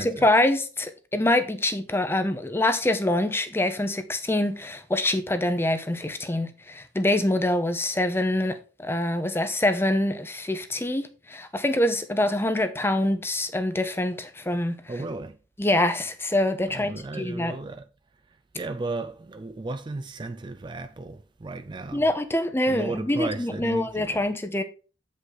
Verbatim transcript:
Surprised it might be cheaper. Um, last year's launch, the iPhone sixteen was cheaper than the iPhone fifteen. The base model was seven. Uh, was that seven fifty? I think it was about a hundred pounds um different from. Oh really? Yes. So they're trying to I do didn't that. know that. Yeah, but what's the incentive for Apple right now? No, I don't know. Lower the Really do price. not They know what need they're to. trying to do.